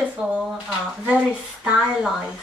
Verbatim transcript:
Beautiful, uh, very stylized